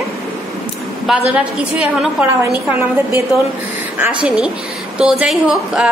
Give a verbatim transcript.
বাজারহাট কিছুই এখনো করা হয়নি, কারণ আমাদের বেতন আসেনি। তো যাই হোক,